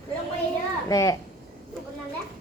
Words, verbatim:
และ